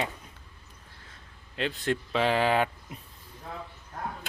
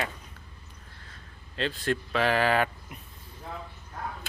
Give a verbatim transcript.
เอฟ สิบแปด